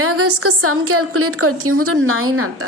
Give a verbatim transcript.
मैं अगर इसका सम कैलकुलेट करती हूँ तो नाइन आता